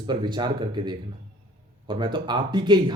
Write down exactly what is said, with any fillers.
इस पर विचार करके देखना। और मैं तो आप ही के